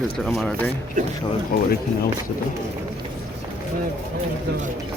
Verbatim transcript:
মারা যায় সবাই খবর এখানে অবস্থিত।